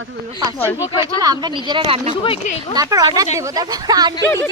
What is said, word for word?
আমরা নিজেরা রান্না করবো, তারপর অর্ডার দেবো, তারপর আন্টি